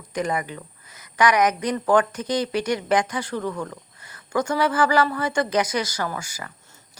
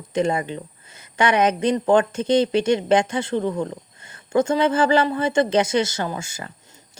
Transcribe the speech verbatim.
করতে লাগলো। তার একদিন পর থেকেই পেটের ব্যথা শুরু হলো। প্রথমে ভাবলাম হয়তো গ্যাসের সমস্যা,